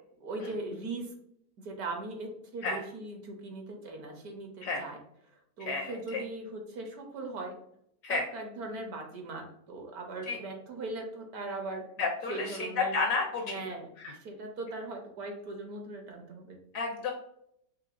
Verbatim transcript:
ওই যে হুম। রিস্ক যেটা আমি এর চেয়ে হ্যাঁ। বেশি ঝুঁকি নিতে চাই না, সে নিতে হ্যাঁ, চায়। তো হ্যাঁ, সে হ্যাঁ, যদি ঠিক। হচ্ছে সফল হয়, তার হ্যাঁ। তো এক ধরনের বাজিমাত। তো আবার ঠিক। ব্যর্থ হইলে তো তার আবার ব্যর্থ সেই হলে সেটা ধরনের টানা কঠিন। হ্যাঁ, সেটা তো তার হয়তো কয়েক প্রজন্ম ধরে টানতে হবে। একদম।